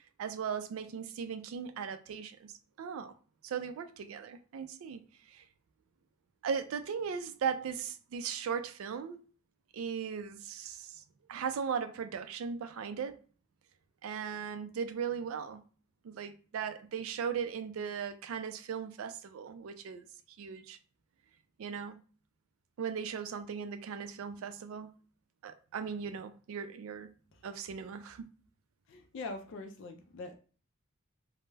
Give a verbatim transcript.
as well as making Stephen King adaptations. Oh, so they work together. I see. Uh, the thing is that this this short film is has a lot of production behind it and did really well. Like that, they showed it in the Cannes Film Festival, which is huge. You know, when they show something in the Cannes Film Festival. I, I mean, you know, you're you're of cinema. Yeah, of course, like that.